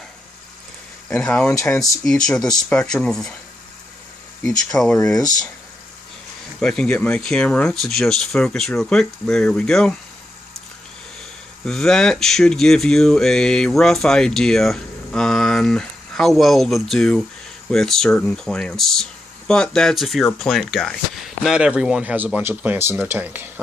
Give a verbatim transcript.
and how intense each of the spectrum of each color is. If I can get my camera to just focus real quick, there we go. That should give you a rough idea on how well it'll do with certain plants. But that's if you're a plant guy. Not everyone has a bunch of plants in their tank.